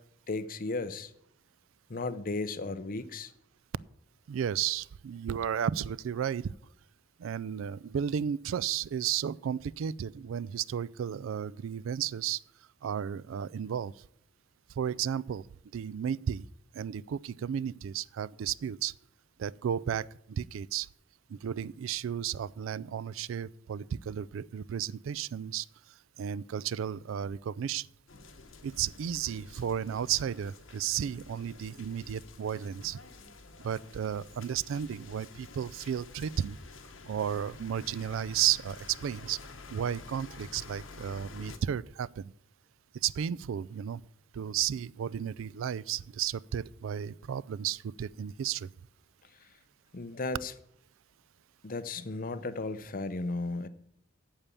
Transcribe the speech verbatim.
takes years, not days or weeks. Yes, you are absolutely right. And uh, building trust is so complicated when historical uh, grievances are uh, involved. For example, the Métis and the Kuki communities have disputes that go back decades, including issues of land ownership, political repre- representations, and cultural uh, recognition. It's easy for an outsider to see only the immediate violence, but uh, understanding why people feel threatened or marginalized uh, explains why conflicts like uh, May third happen. It's painful, you know, to see ordinary lives disrupted by problems rooted in history. That's that's not at all fair, you know.